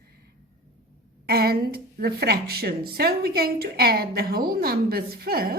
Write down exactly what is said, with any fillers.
and the fraction. So we're going to add the whole numbers first.